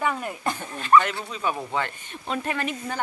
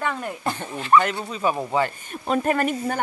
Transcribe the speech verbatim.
दांनै अन्थाइबो फैफाबावबाय अन्थाइ माने बुना